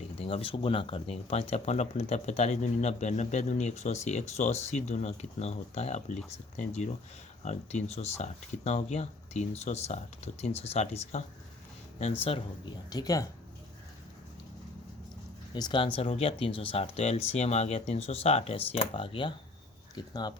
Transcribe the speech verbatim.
लिख देंगे। अब इसको गुना कर देंगे, पाँच छप्पन अपने पैंतालीस दूनी नब्बे, नब्बे दूनी एक सौ अस्सी, एक सौ अस्सी दूना कितना होता है, अब लिख सकते हैं जीरो, और तीन सौ साठ कितना हो गया, तीन सौ साठ, तो तीन सौ साठ इसका आंसर हो गया। ठीक है, इसका आंसर हो गया तीन सौ साठ। तो एलसीएम आ गया तीन सौ साठ, एचसीएफ आ गया कितना आपका